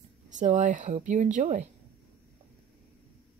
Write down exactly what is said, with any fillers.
So I hope you enjoy.